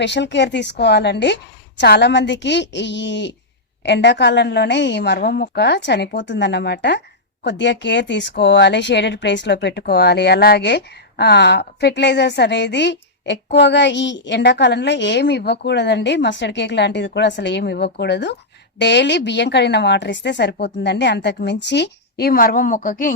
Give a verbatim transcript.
Special care తీసుకోవాలండి. చాలా మందికి ఈ ఎండాకాలంలోనే ఈ మర్వం మొక్క చనిపోతుంది అన్నమాట. కొద్దిగా కేర్ తీసుకోవాలి, షేడెడ్ ప్లేస్ లో పెట్టుకోవాలి. అలాగే ఫెర్టిలైజర్స్ అనేది ఎక్కువగా ఈ ఎండాకాలంలో ఏమి ఇవ్వకూడదండి. మస్టర్డ్ కేక్ లాంటిది కూడా అసలు ఏమి ఇవ్వకూడదు. డైలీ బియ్యం కడిగిన వాటర్ ఇస్తే సరిపోతుందండి. అంతకు మించి ఈ మర్వం మొక్కకి